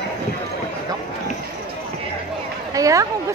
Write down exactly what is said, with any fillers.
Kaya kung gusto